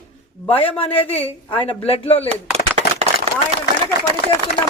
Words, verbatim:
భయం అనేది ఆయన బ్లడ్ లో లేదు. ఆయన వెనక పనిచేస్తున్న